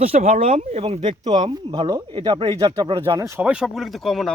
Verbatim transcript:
যথেষ্ট ভালো আম এবং দেখতেও আম ভালো। এটা আপনারা এই জাতটা আপনারা জানেন, সবাই সবগুলো কিন্তু কমন আম।